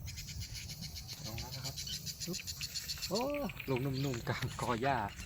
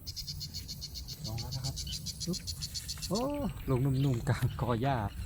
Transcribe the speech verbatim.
ลงแล้วนะครับโอ้ลงนุ่มๆกลางกอหญ้า